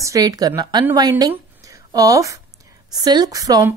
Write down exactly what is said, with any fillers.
straight करना, unwinding of silk from